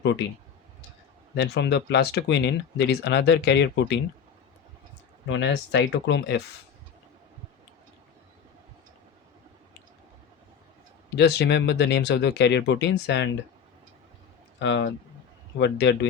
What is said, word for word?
protein. Then from the plastoquinin, there is another carrier protein known as cytochrome F. Just remember the names of the carrier proteins and uh, what they are doing.